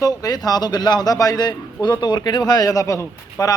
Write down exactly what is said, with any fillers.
ਤੋਂ ਕਈ ਥਾਂ ਤੋਂ ਗਿੱਲਾ ਹੁੰਦਾ ਬਾਈ ਦੇ, ਉਦੋਂ ਤੋੜ ਕੇ ਨਹੀਂ ਵਿਖਾਇਆ ਜਾਂਦਾ ਪਸ਼ੂ। ਪਰ